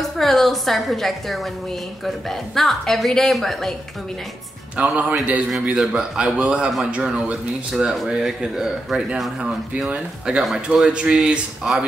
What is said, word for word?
For a little star projector when we go to bed. Not every day, but like movie nights. I don't know how many days we're gonna be there, but I will have my journal with me so that way I could uh, write down how I'm feeling. I got my toiletries, obviously.